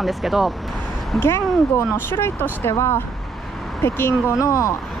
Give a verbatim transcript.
なんですけど、言語の種類としては北京語の